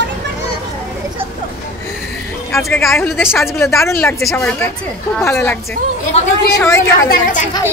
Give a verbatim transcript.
আজকে গায়ে হলুদের সাজগুলো দারুণ লাগছে সবাইকে, খুব ভালো লাগছে সবাইকে, ভালো লাগছে।